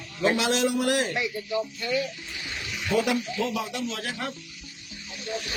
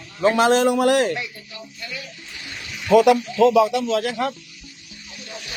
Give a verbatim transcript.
ลงมาเลยลงมาเลยไม่จะจบเทโทรตำโทรบอกตำรวจยังครับ